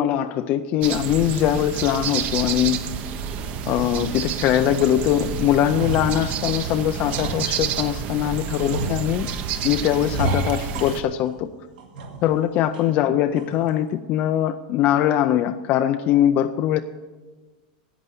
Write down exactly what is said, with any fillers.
मला आठवतंय, की आम्ही ज्यावेळेस लहान होतो आणि अ, तिथे खेळायला गेलो, तर मुलांनी लहान असताना समजा सात आठ वर्षाचं असताना आम्ही ठरवलं, की आम्ही मी त्यावेळेस सात आठ वर्षाचा होतो. ठरवलं, की आपण जाऊया तिथं आणि तिथनं नारळ आणूया. कारण की मी भरपूर वेळेस